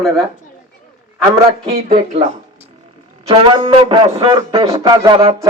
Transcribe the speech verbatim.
আমরা কি দেখলাম? চুয়ান্ন বছর দেশটা যারা